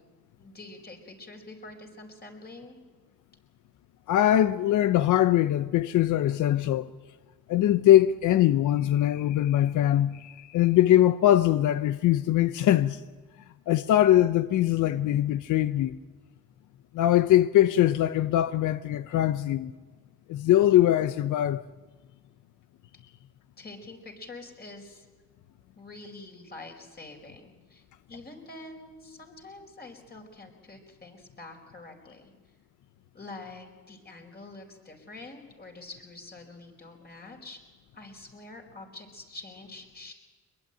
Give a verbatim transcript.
Do you take pictures before disassembling? I've learned the hard way that pictures are essential. I didn't take any once when I opened my fan, and it became a puzzle that refused to make sense. I started at the pieces like they betrayed me. Now I take pictures like I'm documenting a crime scene. It's the only way I survive. Taking pictures is really life saving. Even then, sometimes I still can't put things back correctly. Like the angle looks different or the screws suddenly don't match. I swear objects change